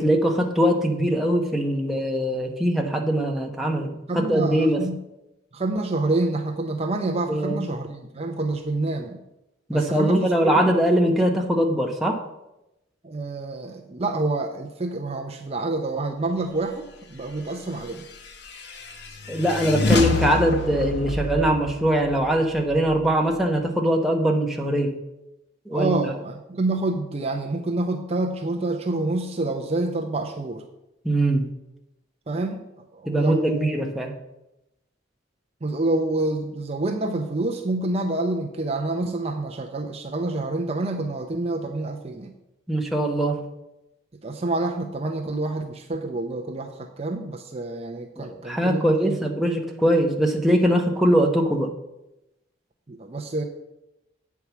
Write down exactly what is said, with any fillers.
تلاقيك أخدت وقت كبير قوي في ال- فيها لحد ما اتعمل، خدت قد إيه خدنا مثلا؟ خدنا شهرين، احنا كنا تمانية بقى فخدنا آه، شهرين فاهم، كناش بننام. بس بس كانت أظن لو العدد قصة. أقل من كده تاخد أكبر، صح؟ آه لا، هو الفكرة ما هو مش في العدد، هو المبلغ واحد بقى بيتقسم عليه. لا أنا بتكلم كعدد اللي شغالين على المشروع، يعني لو عدد شغالين أربعة مثلا هتاخد وقت أكبر من شهرين ولا؟ اه ممكن ناخد يعني ممكن ناخد تلات شهور، تلات شهور ونص لو زادت أربع شهور. مم. فاهم. تبقى مدة ولو كبيرة فعلا. ولو زودنا في الفلوس ممكن نقعد أقل من كده، يعني أنا مثلا احنا شغال اشتغلنا شهرين تمانية كنا واخدين مية وتمانين ألف جنيه. ما شاء الله. اتقسموا علينا احنا التمانية، كل واحد مش فاكر والله كل واحد خد كام، بس آه، يعني ك- كان حاجة كل كويسة، بروجكت كويس، بس تلاقيه كان واخد كل وقتكم بقى. بس